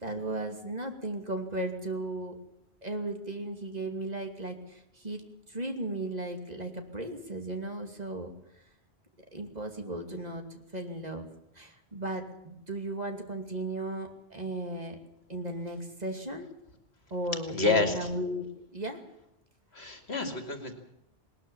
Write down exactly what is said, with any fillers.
that was nothing compared to everything he gave me. Like like he treated me like like a princess, you know. So impossible to not fall in love. But do you want to continue uh, in the next session, or we Yes, can we? Yeah. yes, we could